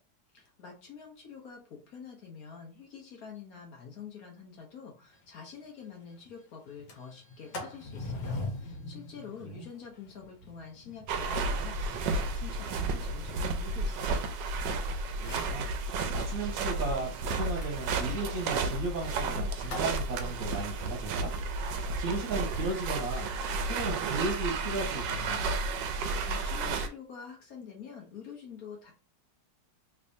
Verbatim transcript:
맞춤형 치료가 보편화되면 희귀질환이나 만성질환 환자도 자신에게 맞는 치료법을 더 쉽게 찾을 수 있어요. 실제로 유전자 분석을 통한 신약 개발이나 백신 처방이 점점 늘고 있어요. 맞춤형 치료가 보편화되면 의료진과 진료 방식이나 진단 과정도 많이 달라질까? 진료 시간이 길어지거나 필요한 교육이 필요할 수 있습니다. 맞춤형 치료가 확산되면 의료진도 다